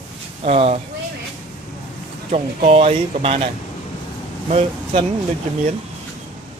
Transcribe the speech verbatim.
ờ trồng co ấy của bà này mơ sắn lên cho miến